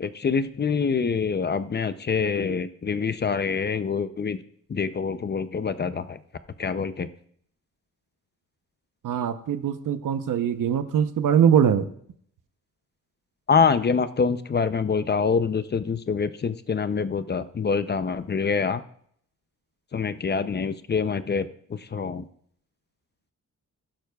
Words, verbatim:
Web series भी अब में अच्छे रिव्यूज आ रहे हैं, वो भी देखो बोल के बोल के बताता है। क्या बोलते हैं? हाँ, आपके दोस्त ने कौन सा ये गेम ऑफ थ्रोन्स के बारे में बोला है? हाँ, गेम ऑफ थ्रोन्स के बारे में बोलता और दूसरे दूसरे वेब सीरीज के नाम में बोलता बोलता मैं भूल गया, तो मैं याद नहीं, इसलिए मैं तेरे पूछ रहा हूँ।